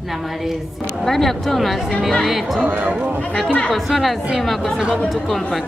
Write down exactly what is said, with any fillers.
na malezi. Baada ya kutoa maazimio yetu, lakini kwa swala zima, kwa sababu tuko mpaka